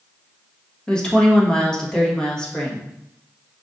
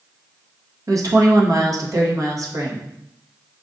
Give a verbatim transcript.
It was twenty-one miles to Thirty Mile Spring.